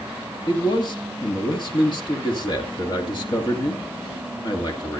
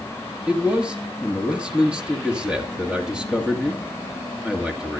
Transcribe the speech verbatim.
It was in the Westminster Gazette that I discovered you. I like to read.